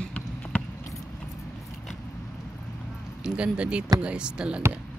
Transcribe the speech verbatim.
Ang ganda dito guys talaga.